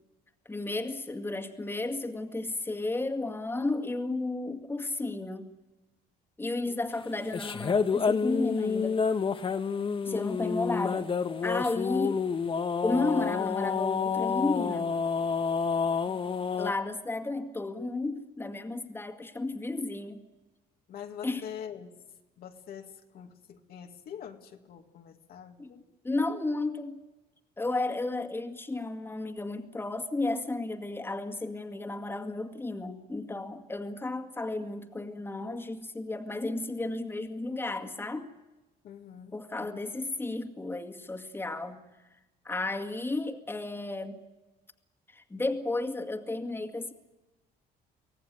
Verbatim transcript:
Primeiro, durante o primeiro, segundo, terceiro ano e o cursinho. E o início da faculdade eu não namorava com esse menino ainda. Se eu não tô enganada. Aí, o meu namorado namorava outra menina. Lá da cidade também. Todo mundo da mesma cidade, praticamente vizinho. Mas vocês, vocês se conheciam? Tipo, conversavam? Não muito. Eu era, eu, ele tinha uma amiga muito próxima e essa amiga dele, além de ser minha amiga, namorava meu primo. Então, eu nunca falei muito com ele, não. A gente se via, mas a gente se via nos mesmos lugares, sabe? Uhum. Por causa desse círculo aí social. Aí, é, depois eu terminei com esse